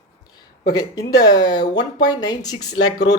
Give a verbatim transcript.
okay, இந்த one point nine six lakh crore